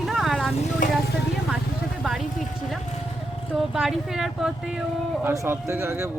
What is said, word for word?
আর আমি ওই রাস্তা দিয়ে মাসির সাথে বাড়ি ফিরছিলাম। তো বাড়ি ফেরার পথে ও সব থেকে আগে